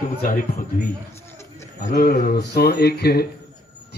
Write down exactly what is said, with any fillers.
que vous allez produire. Alors, le son est que